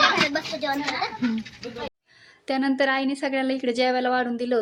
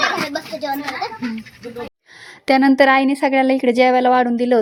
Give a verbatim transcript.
त्यानंतर आईने सगळ्याला इकडे जेवायला वाढून दिलं.